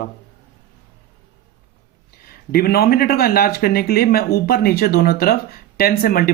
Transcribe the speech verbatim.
denominator को enlarge करने के लिए मैं ऊपर नीचे दोनों तरफ टेन से मल्टीप्लाई